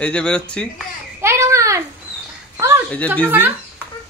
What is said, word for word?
এই যে বেরোচ্ছি, এই রোমান এই যে বিজি